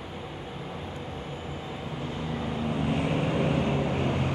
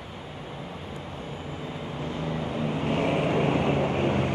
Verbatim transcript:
(no speech)